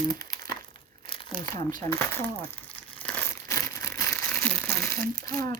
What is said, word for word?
หมูสามชั้นทอดหมูสามชั้นทอด